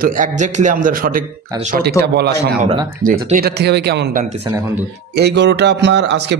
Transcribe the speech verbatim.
তো এক্স্যাক্টলি আমাদের সঠিক সঠিকটা বলা সম্ভব না। তো এটা থেকে কেমন টানতেছেন এখন দুধ? এই গরুটা আপনার আজকে